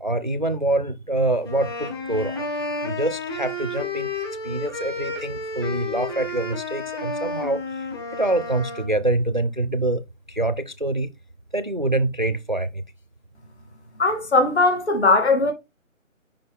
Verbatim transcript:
or even want uh, what could go wrong. You just have to jump in, experience everything fully, laugh at your mistakes, and somehow it all comes together into the incredible, chaotic story that you wouldn't trade for anything. And sometimes the bad adventure